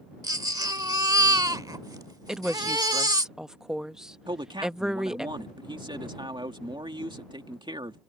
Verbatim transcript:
It was useless, of course. Told the captain Every what I wanted, but he said his hideout's more use at taking care of